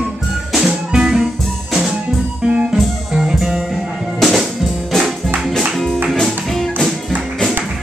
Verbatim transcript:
(no speech)